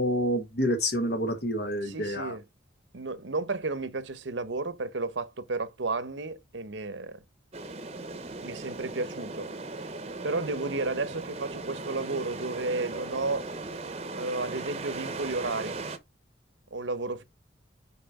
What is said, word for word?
direzione lavorativa e Sì, sì, idea. no- non perché non mi piacesse il lavoro, perché l'ho fatto per otto anni e mi è, mi è sempre piaciuto. Però devo dire, adesso che faccio questo lavoro dove non ho, eh, ad esempio, vincoli orari, ho un lavoro